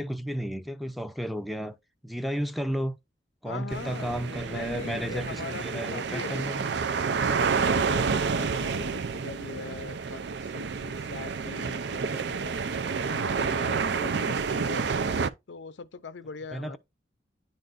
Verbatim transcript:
कुछ भी नहीं है क्या? कोई सॉफ्टवेयर हो गया, जीरा यूज कर लो। हाँ कौन कितना हाँ। काम कर रहा है, मैनेजर किसको दे रहा है, वो ट्रैक कर लो। हाँ वो तो है ही, मतलब ये है अपना जैसे यूटिलाइजेशन कैसे हो रहा है, कैसे नहीं हो रहा है, तो वो सब तो काफी बढ़िया है मैं ना, मतलब।